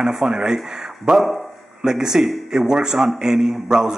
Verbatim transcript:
Kind of funny, right? But like you see, it works on any browser.